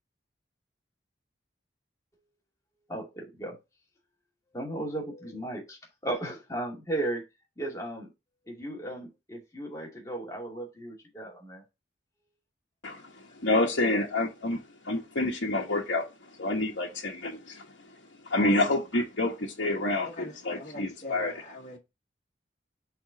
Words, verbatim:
Oh, there we go. Don't know what's up with these mics. Oh, um, hey Eric. Yes, um, if you um, if you would like to go, I would love to hear what you got, my man. No, I was saying I'm I'm I'm finishing my workout, so I need like ten minutes. I mean, I hope Dope can stay around because like she inspired it.